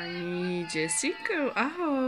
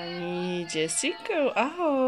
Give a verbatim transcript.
Pani Jessica, ahoj.